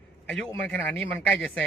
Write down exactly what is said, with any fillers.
อายุมันขนาดนี้มันใกล้จะแซ